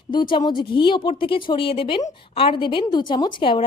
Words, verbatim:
দু চামচ ঘি ওপর থেকে ছড়িয়ে দেবেন আর দেবেন দু চামচ কেওড়া